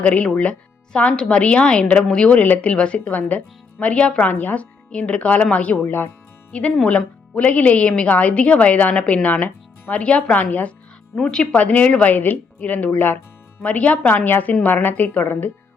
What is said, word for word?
நகரில் உள்ள சாண்ட் மரியா என்ற முதியோர் இல்லத்தில் வசித்து வந்த மரியா பிரான்யாஸ் இன்று காலமாகி உள்ளார். இதன் மூலம் உலகிலேயே மிக அதிக வயதான பெண்ணான மரியா பிரான்யாஸ் நூற்றி பதினேழு வயதில் இறந்துள்ளார். மரியா பிரான்யாஸின் மரணத்தை தொடர்ந்து